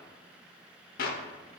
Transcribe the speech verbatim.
(no speech)